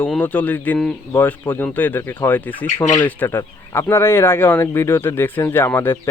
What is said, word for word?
উনচল্লিশ দিন বয়স পর্যন্ত এদেরকে খাওয়াইতেছি সোনালী স্টার্টার। আপনারা এর আগে অনেক ভিডিওতে দেখছেন যে আমাদের